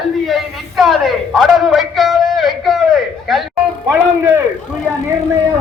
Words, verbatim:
கல்வியை விற்காதே, அடகு வைக்காதே வைக்காதே, கல்வி வழங்கு, சுய நிர்ணய